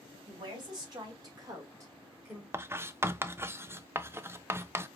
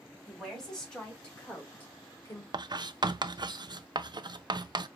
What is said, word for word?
He wears a striped coat. Con